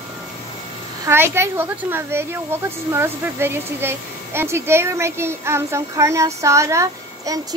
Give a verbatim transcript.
Hi guys, welcome to my video. Welcome to Moto Super Videos today. And today we're making um, some carne asada. And